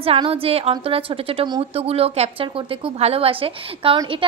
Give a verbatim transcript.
জানো যে অন্তরা ছোট ছোট মুহূর্তগুলো ক্যাপচার করতে খুব ভালোবাসে, কারণ এটা